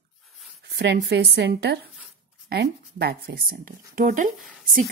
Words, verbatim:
front face center and back face center. Total six